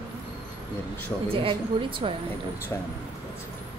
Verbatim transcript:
Earring সহ যে এক ভরি ছয় আনা, এক ভরি ছয় আনা।